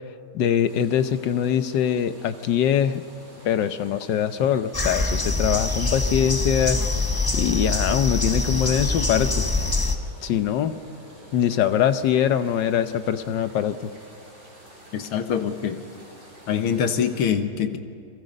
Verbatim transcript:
de, es de ese que uno dice, aquí es, pero eso no se da solo, o sea, eso se trabaja con paciencia y ajá, uno tiene que poner su parte, si no, ni sabrá si era o no era esa persona para ti. Exacto, porque hay gente así que, que